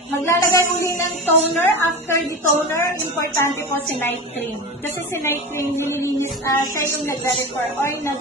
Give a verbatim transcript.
Maglalagay uli ng toner. After the toner, importante po si night cream. Kasi si night cream, nililinis, uh, siya yung nagre-refer or nag